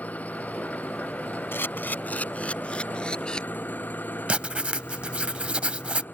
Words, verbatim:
(no speech)